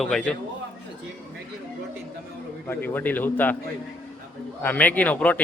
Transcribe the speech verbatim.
કહી જો બાકી વડીલ હુતા આ મેગી નો પ્રોટીન